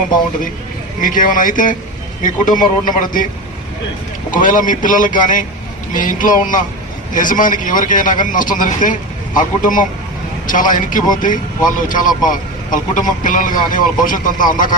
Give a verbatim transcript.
బాగుంటుంది. మీకేమైనా అయితే మీ కుటుంబం రోడ్డున పడుద్ది. ఒకవేళ మీ పిల్లలకు కానీ మీ ఇంట్లో ఉన్న యజమానికి ఎవరికైనా కానీ నష్టం జరిగితే ఆ కుటుంబం చాలా ఎనిక్కిపోతే వాళ్ళు చాలా వాళ్ళ కుటుంబం పిల్లలు కానీ వాళ్ళ భవిష్యత్తు అంతా అంధకారం